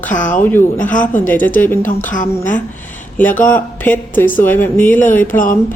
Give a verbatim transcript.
ขาวอยู่นะคะส่วนใหญ่จะเจอเป็นทองคำนะแล้วก็เพชรสวยๆแบบนี้เลยพร้อม